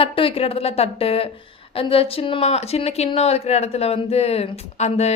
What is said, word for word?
தட்டு வைக்கிற இடத்துல தட்டு, அந்த சின்னமாக சின்ன கிண்ணம் இருக்கிற இடத்துல வந்து அந்த